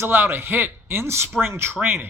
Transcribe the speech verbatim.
allowed a hit in spring training.